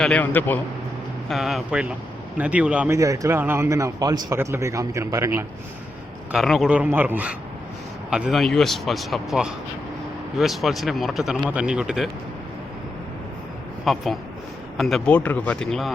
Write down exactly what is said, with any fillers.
ஜாலியாக வந்து போதும் போயிடலாம். நதி இவ்வளோ அமைதியாக இருக்குது. ஆனால் வந்து நான் ஃபால்ஸ் பக்கத்தில் போய் காமிக்கிறேன் பாருங்களேன். கரண கொடூரமாக இருக்கும். அதுதான் யூஎஸ் ஃபால்ஸ். அப்பா, யூஎஸ் ஃபால்ஸ்லேயே முரட்டுத்தனமாக தண்ணி கொட்டுது. பார்ப்போம். அந்த போட் இருக்குது பார்த்தீங்களா,